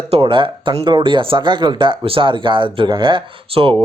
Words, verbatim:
தங்களுடைய சகாக்கள்கிட்ட விசாரிக்க ஆரம்பிச்சிருக்காங்க. ஸோ